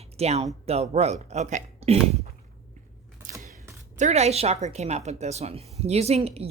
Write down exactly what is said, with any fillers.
down the road. Okay. Third eye chakra came up with this one. Using